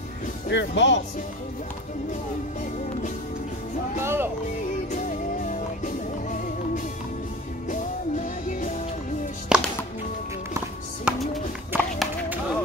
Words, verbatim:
Here, boss. Oh.